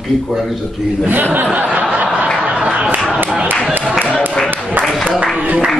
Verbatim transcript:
Piccola risatina.